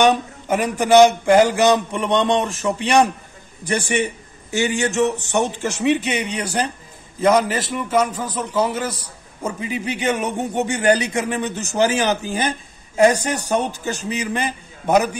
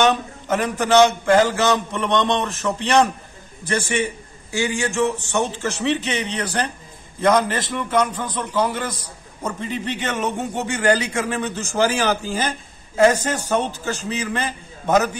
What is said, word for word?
अनंतनाग, पहलगाम, पुलवामा और शोपियान जैसे एरिया जो साउथ कश्मीर के एरियाज हैं, यहाँ नेशनल कॉन्फ्रेंस और कांग्रेस और पीडीपी के लोगों को भी रैली करने में दुश्वारियां आती हैं। ऐसे साउथ कश्मीर में भारतीय